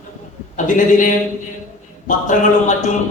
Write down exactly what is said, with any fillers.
അതിനെതിരെ പത്രങ്ങളും മറ്റും